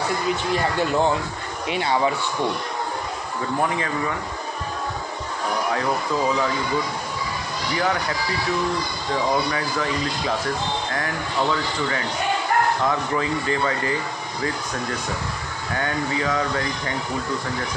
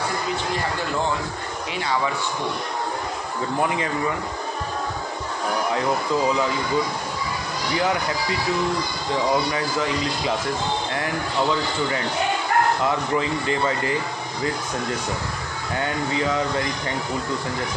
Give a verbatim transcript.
which we have the laws in our school. Good morning everyone. Uh, I hope so all are you good. We are happy to uh, organize the English classes, and our students are growing day by day with Sanjay sir, and we are very thankful to Sanjay sir.